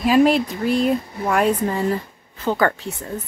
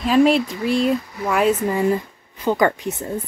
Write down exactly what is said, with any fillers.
handmade three wise men folk art pieces.